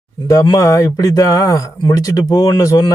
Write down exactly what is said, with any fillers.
இந்த அம்மா இப்படிதான் முடிச்சுட்டு போன்னு சொன்ன